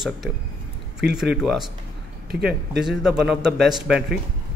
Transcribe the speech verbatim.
सकते हो, feel free to ask, ठीक है। This is the one of the best battery